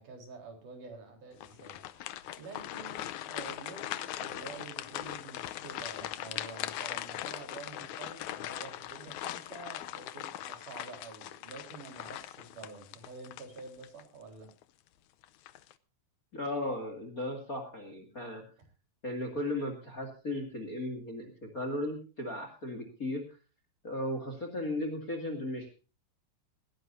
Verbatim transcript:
كذا أو تواجه الأعداء إزاي. لكن صعبة أوي، لكن أنا بحس خلاص. هل أنت شايف ده صح ولا؟ اه ده صح يعني فعلا، لأن كل ما بتحسن في الإم في فالورنت تبقى أحسن بكتير. آه، وخاصة إن ليج اوف ليجندز مش